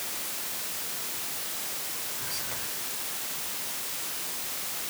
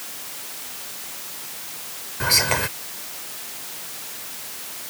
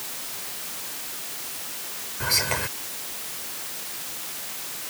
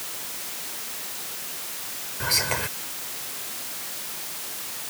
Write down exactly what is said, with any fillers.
Positive.